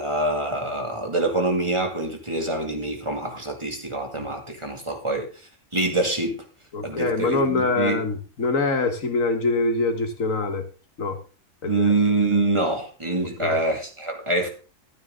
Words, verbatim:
eh, dell'economia, quindi tutti gli esami di micro, macro, statistica, matematica, non sto poi, leadership, a Ok, dirti ma non, tutti. eh, non è simile a ingegneria gestionale, no, è diverso. Mm, no, in- Ok, eh, è